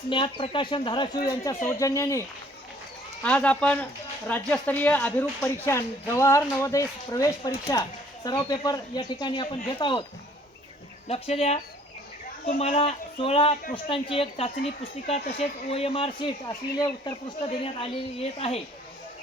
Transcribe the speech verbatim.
ज्ञात प्रकाशन धाराशिव यांच्या सौजन्याने आज आपण राज्यस्तरीय अभिरूप परीक्षा जवाहर नवोदय प्रवेश परीक्षा सराव पेपर या ठिकाणी आपण घेत आहोत। लक्ष द्या, तुम्हाला सोळा पृष्ठांची एक चाचणी पुस्तिका तसेच ओ एम आर शीट असलेले उत्तरपृष्ठ देण्यात आले येत आहे।